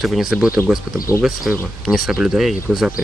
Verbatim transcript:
чтобы не забыл ты Господа Бога своего, не соблюдая Его заповеди.